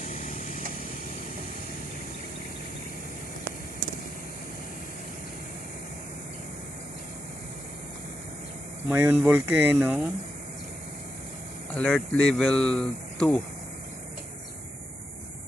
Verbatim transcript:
Mayon Volcano, alert level two.